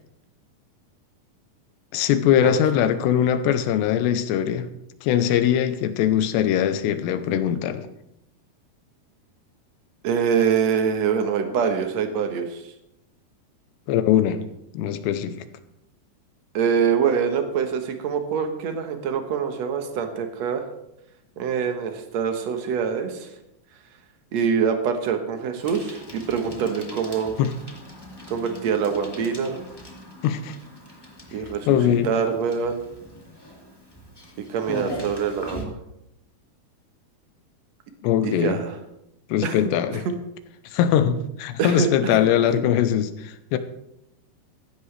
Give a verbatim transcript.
Si pudieras hablar con una persona de la historia, ¿quién sería y qué te gustaría decirle o preguntarle? Eh, bueno, hay varios, hay varios. Pero una, en específico. Eh, bueno, pues así como porque la gente lo conoce bastante acá en estas sociedades, ir a parchar con Jesús y preguntarle cómo convertía el agua en vino y Ok. resucitar, weón, y caminar sobre el agua. Ok, Y ya. respetable. Respetable hablar con Jesús. Ya,